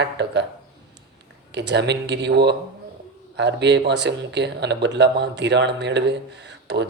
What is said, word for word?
આઠ ટકા કે જામીનગીરીઓ આરબીઆઈ પાસે મૂકે અને બદલામાં ધિરાણ મેળવે તો